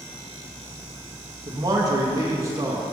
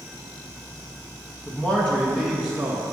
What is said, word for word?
Marjorie leaves the